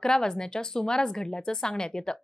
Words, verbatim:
अकरा वाजण्याच्या सुमारास घडल्याचं सांगण्यात येतं.